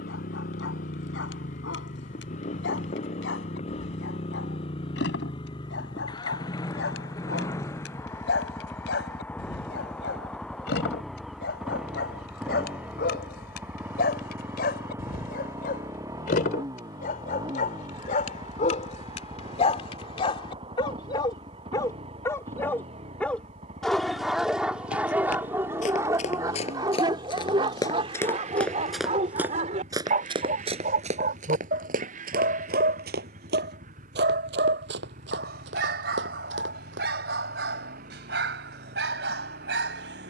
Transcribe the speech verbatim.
(no speech)